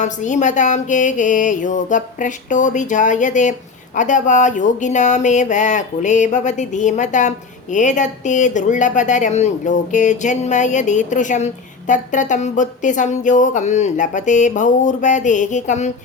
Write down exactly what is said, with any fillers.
श्रीमतां केकेयोगभ्रष्टोऽभिजायते अथवा योगिनामेव कुले भवति धीमताम् एतत्ते दुर्लभतरं लोके जन्म यदीदृशं तत्र तं बुद्धिसंयोगं लभते भौर्वदेहिकम्